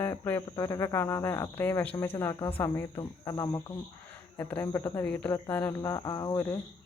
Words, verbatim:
പ്രിയപ്പെട്ടവരൊക്കെ കാണാതെ അത്രയും വിഷമിച്ച് നടക്കുന്ന സമയത്തും നമുക്കും എത്രയും പെട്ടെന്ന് വീട്ടിലെത്താനുള്ള ആ ഒരു